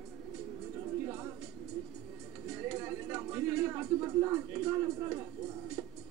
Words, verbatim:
பத்து பத்து தான்